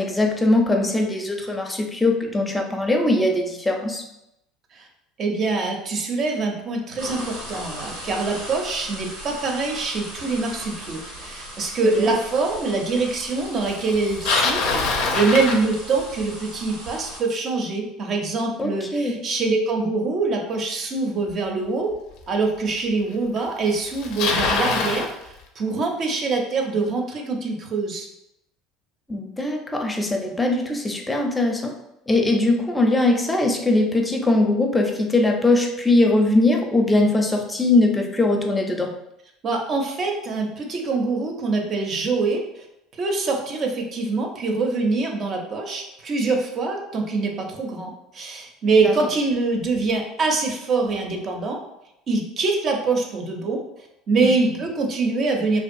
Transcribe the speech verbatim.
exactement comme celle des autres marsupiaux dont tu as parlé, ou il y a des différences? Eh bien, tu soulèves un point très important, là, car la poche n'est pas pareille chez tous les marsupiaux. Parce que la forme, la direction dans laquelle elle suit, et même le temps que le petit y passe peuvent changer. Par exemple, Ok. chez les kangourous, la poche s'ouvre vers le haut, alors que chez les wombats, elle s'ouvre vers l'arrière pour empêcher la terre de rentrer quand ils creusent. D'accord, je savais pas du tout, c'est super intéressant. Et, et du coup, en lien avec ça, est-ce que les petits kangourous peuvent quitter la poche puis y revenir, ou bien une fois sortis, ils ne peuvent plus retourner dedans? Bah, en fait, un petit kangourou qu'on appelle Joey peut sortir effectivement puis revenir dans la poche plusieurs fois tant qu'il n'est pas trop grand. Mais quand D'accord. il devient assez fort et indépendant, il quitte la poche pour de bon, mais il peut continuer à venir